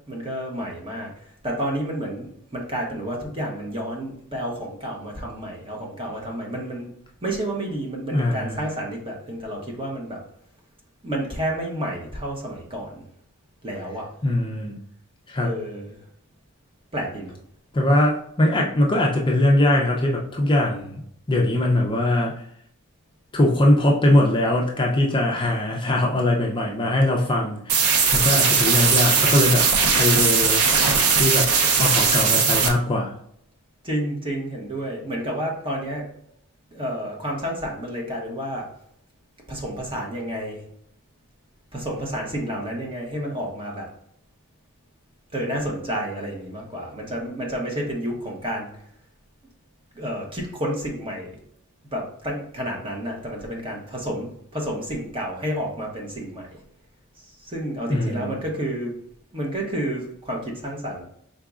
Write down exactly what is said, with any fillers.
มันก็ใหม่มากแต่ตอนนี้มันเหมือนมันกลายเป็นว่าทุกอย่างมันย้อนไปเอาของเก่ามาทำใหม่เอาของเก่ามาทำใหม่มันมันไม่ใช่ว่าไม่ดีมันเป็นการสร้างสรรค์อีกแบบนึงแต่เราคิดว่ามันแบบมันแค่ไม่ใหม่เท่าสมัยก่อนแล้วอ่ะอืมครับแปลกดีแต่ว่ามันอาจมันก็อาจจะเป็นเรื่องยากครับที่แบบทุกอย่างเดี๋ยวนี้มันแบบว่าถูกค้นพบไปหมดแล้วการที่จะหาทางอะไรใหม่ๆมาให้เราฟังมันก็อาจจะเป็นเรื่องยากก็เลยแบบไปเลยที่แบบเอาของเก่ามาใช้มากกว่าจริงจริงเห็นด้วยเหมือนกับว่าตอนนี้ความสร้างสรรค์มันเลยกลายเป็นว่าผสมผสานยังไงผสมผสานสิ่งเหล่านั้นยังไงให้มันออกมาแบบเออน่าสนใจอะไรอย่างนี้มากกว่ามันจะมันจะไม่ใช่เป็นยุคของการเอ่อคิดค้นสิ่งใหม่แบบตั้งขนาดนั้นนะแต่มันจะเป็นการผสมผสมสิ่งเก่าให้ออกมาเป็นสิ่งใหม่ซึ่งเอาจริงๆแล้วมันก็คือมันก็คือความคิดสร้างสรรค์